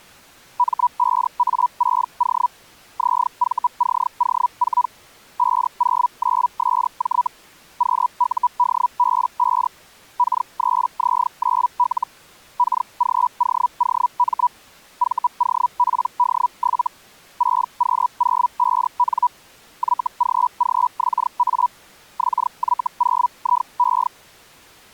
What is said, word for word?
(no speech)